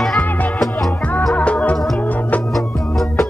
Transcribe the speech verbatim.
(no speech)